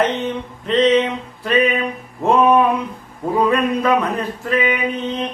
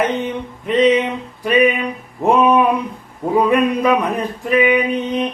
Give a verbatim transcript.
ఐం హ్రీం శ్రీం ఓం పురువిందమనిస్త్రేణి